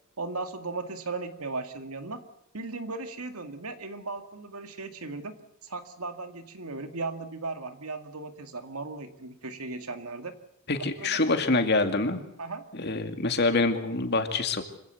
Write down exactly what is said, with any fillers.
Ondan sonra domates falan ekmeye başladım yanına. Bildiğim böyle şeye döndüm ya. Evin balkonunu böyle şeye çevirdim. Saksılardan geçilmiyor böyle. Bir yanda biber var, bir yanda domates var. Marul ektim bir köşeye geçenlerde. Peki Böyle şu başına geldi mi? Aha. Ee, mesela benim babamın bahçesi